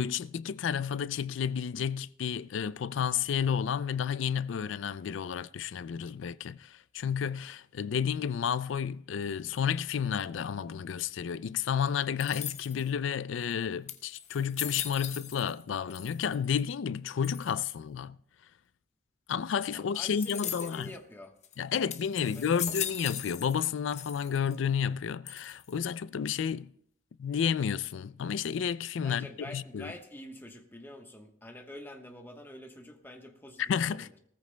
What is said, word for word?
için iki tarafa da çekilebilecek bir e, potansiyeli olan ve daha yeni öğrenen biri olarak düşünebiliriz belki. Çünkü e, dediğin gibi Malfoy e, sonraki filmlerde ama bunu gösteriyor. İlk zamanlarda gayet kibirli ve e, ç- çocukça bir şımarıklıkla davranıyor ki dediğin gibi çocuk aslında. Ama hafif o şey Annesinin yanı da istediğini var. yapıyor. Ya evet, bir nevi gördüğünü yapıyor. Babasından falan gördüğünü yapıyor. O yüzden çok da bir şey diyemiyorsun. Ama işte ileriki filmlerde Bence gay- değişiyor. gayet iyi bir çocuk biliyor musun? Hani öyle anne babadan öyle çocuk bence pozitif yani.